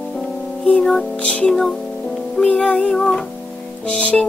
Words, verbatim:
命の未来を信